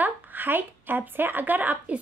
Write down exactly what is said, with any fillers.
height apps है, अगर आप इस